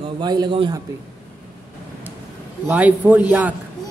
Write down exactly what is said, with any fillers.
Y लगाओ यहाँ पे, वाई फोर याक।